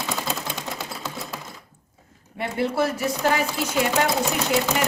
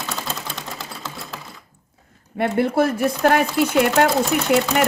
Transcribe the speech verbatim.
मैं बिल्कुल जिस तरह इसकी शेप है उसी शेप में